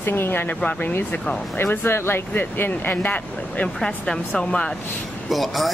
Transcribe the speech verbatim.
singing on a Broadway musical. It was a, like, and, and that impressed them so much. Well, I